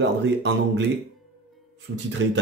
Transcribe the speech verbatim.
regarderai en anglais, sous-titré italien.